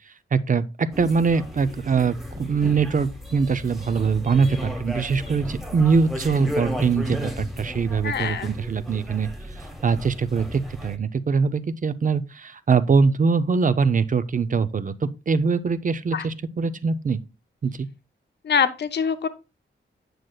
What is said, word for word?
একটা একটা মানে এক আ নেটওয়ার্ক কিন্তু আসলে ভালোভাবে বানাতে পারবেন। বিশেষ করে যে মিউচুয়াল অবশ্যই বন্ডিং যে অন্তর্ভুক্ত। ব্যাপারটা সেইভাবে করে কিন্তু আসলে আপনি এখানে আ চেষ্টা করে দেখতে পারেন। এতে করে হবে কি যে আপনার আ বন্ধুও হলো আবার নেটওয়ার্কিং টাও হলো। তো এভাবে করে কি আসলে বাহ! চেষ্টা করেছেন আপনি? জি। না আপনি যেভাবে করে